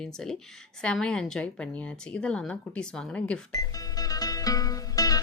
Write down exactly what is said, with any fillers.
அப்படின்னு சொல்லி செமையாக என்ஜாய் பண்ணியாச்சு. இதெல்லாம் தான் குட்டீஸ் வாங்கின கிஃப்ட்.